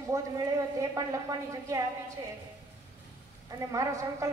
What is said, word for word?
બોધ મેળવ્યો તે પણ લખવાની જગ્યા આપી છે અને મારો સંકલ્પ